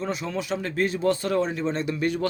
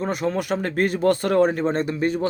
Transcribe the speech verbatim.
কোনো সমস্যা আপনি বিশ বছরের ওয়ারেন্টি পাবেন, একদম বিশ বছর